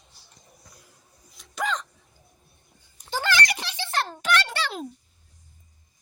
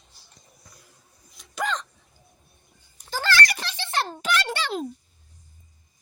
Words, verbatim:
Bro! Tumali pa siya sa bandang